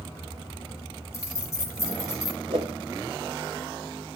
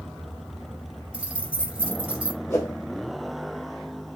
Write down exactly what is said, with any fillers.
(no speech)